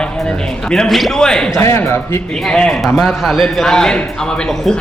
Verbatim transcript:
แค่นั้นเองมีน้ำพริกด้วยแห้งเหรอพริกพริกแห้งสามารถทานเล่นก็ได้เล่นเอามาเป็นคุก